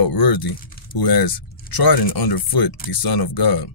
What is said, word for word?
noteworthy, who has trodden underfoot the Son of God.